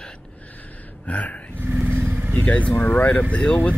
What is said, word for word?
All right. You guys want to ride up the hill with me?